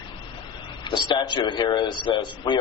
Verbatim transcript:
The statute here is that we